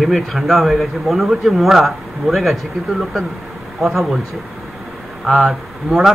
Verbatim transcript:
ঘেমে ঠান্ডা হয়ে গেছে, মনে হচ্ছে মরা মরে গেছে, কিন্তু লোকটা কথা বলছে। আর মরা